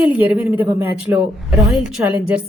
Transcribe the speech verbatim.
ఇరవై ఎనిమిదవ మ్యాచ్లో రాయల్ ఛాలెంజర్స్